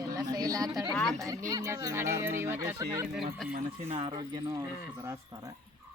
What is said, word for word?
ಮನಸ್ಸಿನ ಆರೋಗ್ಯನೂ ಅವರು ಸುಧಾರಿಸ್ತಾರೆ.